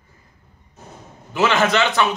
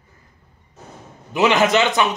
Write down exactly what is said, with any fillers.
दोन हजार चौदा